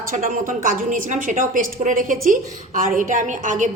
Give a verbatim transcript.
ছটা মতন কাজু নিয়েছিলাম, সেটাও পেস্ট করে রেখেছি। আর এটা আমি আগে